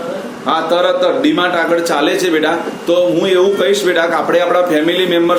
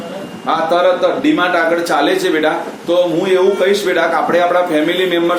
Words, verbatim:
હા તરત ડીમાર્ટ આગળ ચાલે છે બેટા. તો હું એવું કહીશ બેટા કે આપણે આપણા ફેમિલી મેમ્બર